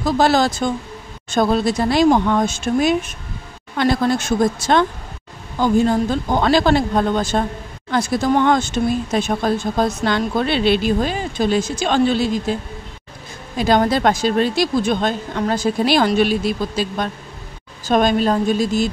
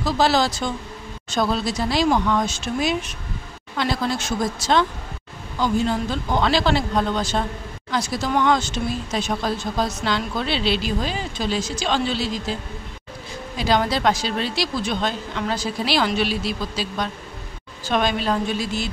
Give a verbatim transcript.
খুব ভালো আছো। সকলকে জানাই মহা অষ্টমীর অনেক অনেক শুভেচ্ছা, অভিনন্দন ও অনেক অনেক ভালোবাসা। আজকে তো মহা অষ্টমী, তাই সকাল সকাল স্নান করে রেডি হয়ে চলে এসেছি অঞ্জলি দিতে। এটা আমাদের পাশের বাড়িতেই পুজো হয়, আমরা সেখানেই অঞ্জলি দিই প্রত্যেকবার। সবাই মিলে অঞ্জলি দিয়ে